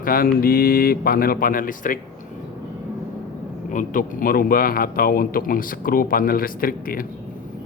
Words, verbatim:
Akan di panel-panel listrik untuk merubah atau untuk mengskru panel listrik ya.